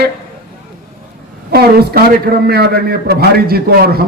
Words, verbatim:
और उस कार्यक्रम में आदरणीय प्रभारी जी को और हम